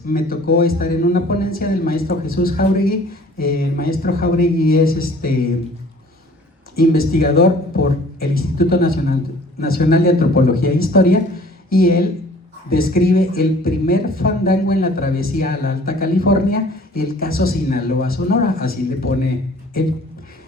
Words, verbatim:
me tocó estar en una ponencia del maestro Jesús Jauregui. Eh, el maestro Jauregui es este, investigador por el Instituto Nacional, Nacional de Antropología e Historia, y él describe el primer fandango en la travesía a la Alta California, el caso Sinaloa, Sonora, así le pone él.